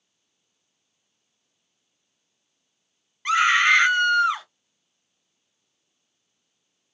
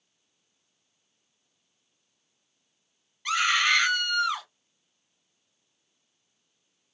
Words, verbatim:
(no speech)